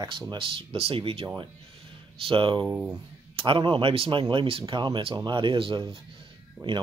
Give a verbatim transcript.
axle, and that's the C V joint. So I don't know, maybe somebody can leave me some comments on ideas of, you know,